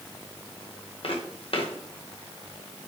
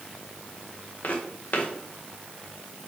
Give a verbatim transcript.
(no speech)